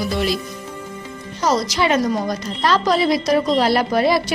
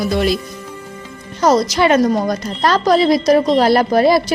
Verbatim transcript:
दोली। हौ छाड़ू मो कथा तापर भितर को गला